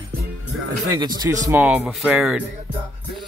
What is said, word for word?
I think it's too small of a ferret.